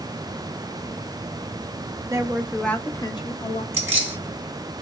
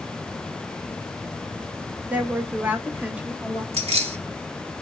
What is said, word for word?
that were throughout the country.